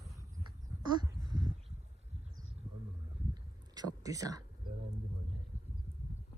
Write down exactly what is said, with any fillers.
Ah. Çok güzel.